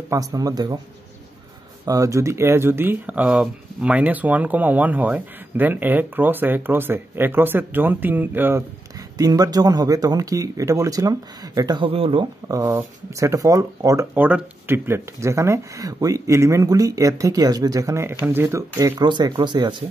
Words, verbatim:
पाँच नम्बर देखो যদি এ যদি মাইনাস ওয়ান কমা ওয়ান হয় দেন এ ক্রস এ ক্রস এ এ ক্রস এ যখন তিন তিনবার যখন হবে তখন কি এটা বলেছিলাম এটা হবে হলো set of all order triplet যেখানে ওই এলিমেন্টগুলি এর থেকে আসবে যেখানে এখানে যেহেতু এ ক্রস এ ক্রস এ আছে